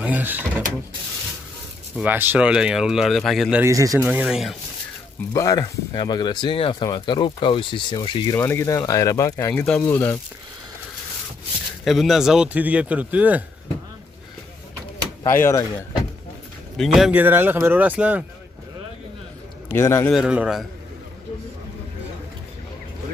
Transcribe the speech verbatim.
Vashroylangan rullarda paketlarga chechilmagan ekan. Bar, Yamagrasiya avtomat korobka, uy sistema o'sha yigirma nikidan, aerobag yangi tablodan. E bundan zavod hidi kelib turibdi-da. Tayyoraga. Bunga ham generalni qilib beraverasizlar? Generalni beraveradi.